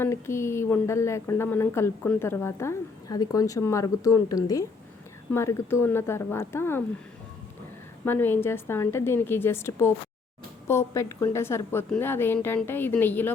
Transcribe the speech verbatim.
మనకి ఉండలు లేకుండా మనం కలుపుకున్న తర్వాత అది కొంచెం మరుగుతూ ఉంటుంది. మరుగుతూ ఉన్న తర్వాత మనం ఏం చేస్తామంటే దీనికి జస్ట్ పోపు పోపు పెట్టుకుంటే సరిపోతుంది. అదేంటంటే ఇది నెయ్యిలో